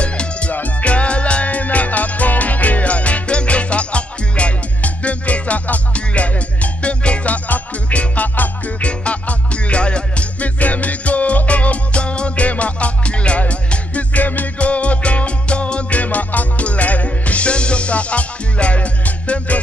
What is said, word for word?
Black Carolina a compare. Them just a act like, them just a act like, them just a act, a act, a act like. Me say me go uptown, them a act like. Me say me go downtown, them a act like. Them just a act like, them just